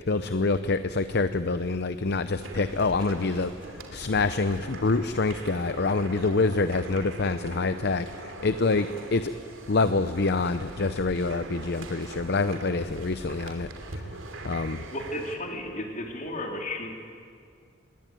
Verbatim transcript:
build some real character. It's like character building, like not just pick, oh, I'm going to be the smashing brute strength guy, or I'm going to be the wizard that has no defense and high attack. It like it's levels beyond just a regular R P G, I'm pretty sure, but I haven't played anything recently on it. Um, well, it's funny. It, it's more of a shoot.